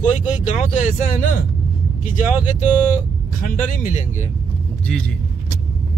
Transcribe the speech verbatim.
कोई कोई गांव तो ऐसा है ना कि जाओगे तो खंडर ही मिलेंगे। जी जी।